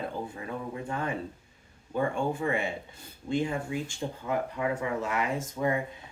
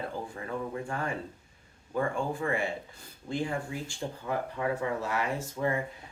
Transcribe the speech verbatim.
over and over. We're done. We're over it. We have reached a part, part of our lives where